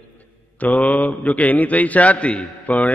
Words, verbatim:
તો જો કે એની તો ઈચ્છા હતી, પણ